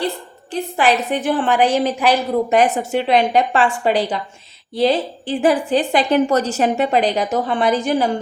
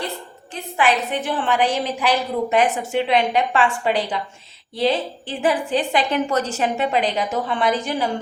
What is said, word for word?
किस किस साइड से जो हमारा ये मिथाइल ग्रुप है सब्स्टिट्यूएंट है पास पड़ेगा, ये इधर से सेकंड पोजीशन पे पड़ेगा। तो हमारी जो नंबर